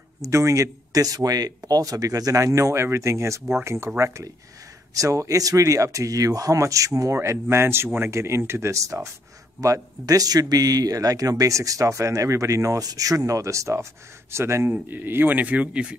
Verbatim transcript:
doing it this way also, because then I know everything is working correctly. So it's really up to you how much more advanced you want to get into this stuff. But this should be like, you know, basic stuff, and everybody knows, should know this stuff. So then even if you, if